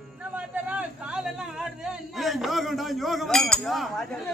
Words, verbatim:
என்ன மாட்டறா கால் எல்லாம் ஆடுது என்ன யோகம்டா யோகம்